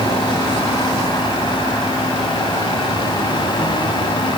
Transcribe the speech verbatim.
(no speech)